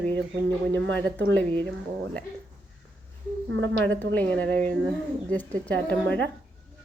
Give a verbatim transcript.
വീഴും, കുഞ്ഞു കുഞ്ഞു മഴത്തുള്ളി വീഴും പോലെ. നമ്മുടെ മഴത്തുള്ളി ഇങ്ങനെയല്ല വീഴുന്നത്, ജസ്റ്റ് ചാറ്റൻ മഴ